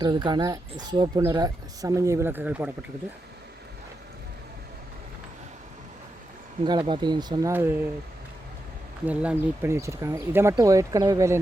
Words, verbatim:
ஏற்றுறதுக்கான சிவப்பு நிற சமஞ்சை விளக்குகள் போடப்பட்டிருக்குது. இங்கால பார்த்தீங்கன்னு சொன்னால் இதெல்லாம் நீட் பண்ணி வச்சுருக்காங்க. இதை மட்டும் ஏற்கனவே வேலை